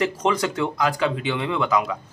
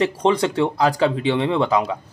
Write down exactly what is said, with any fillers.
खोल सकते हो आज का वीडियो में मैं बताऊंगा।